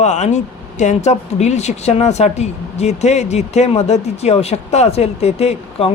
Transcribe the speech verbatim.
आणि त्यांचा पुढील शिक्षणासाठी जिथे जिथे मदतीची आवश्यकता असेल तेथे काँग्रेस